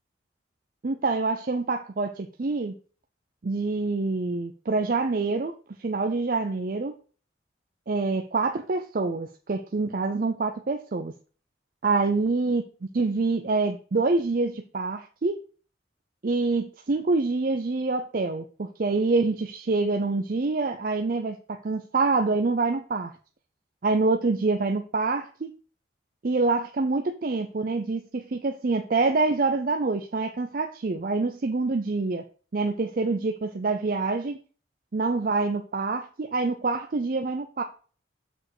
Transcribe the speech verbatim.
Então, eu achei um pacote aqui de para janeiro, pro final de janeiro, é quatro pessoas, porque aqui em casa são quatro pessoas. Aí, divi, é, dois dias de parque e cinco dias de hotel, porque aí a gente chega num dia, aí né, vai estar cansado, aí não vai no parque. Aí no outro dia vai no parque e lá fica muito tempo, né? Diz que fica assim até dez horas da noite, então é cansativo. Aí no segundo dia, né, no terceiro dia que você dá viagem, não vai no parque, aí no quarto dia vai no parque.